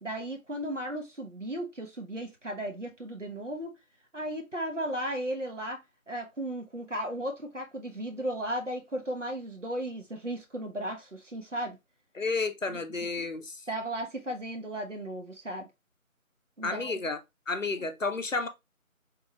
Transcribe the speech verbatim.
Daí, quando o Marlon subiu, que eu subi a escadaria tudo de novo, aí tava lá ele lá uh, com, com um outro caco de vidro lá, daí cortou mais dois riscos no braço, assim, sabe? Eita, meu Deus! Tava lá se fazendo lá de novo, sabe? Então, amiga, amiga, estão me chamando